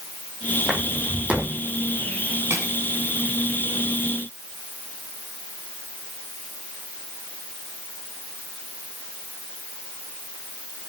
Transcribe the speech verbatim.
(no speech)